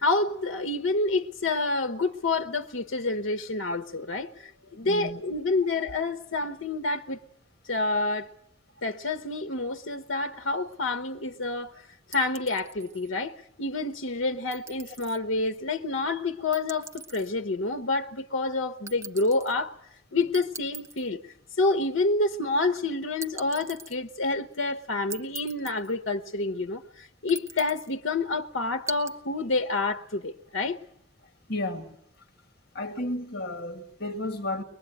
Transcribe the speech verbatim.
how the, even it's uh, good for the future generation also, right? They, Mm. even there is something that which uh, touches me most is that how farming is a family activity, right? Even children help in small ways, like not because of the pressure, you know, but because of they grow up with the same field. So even the small childrens or the kids help their family in agriculturing, you know. It has become a part of who they are today, right? Yeah. I think uh, there was one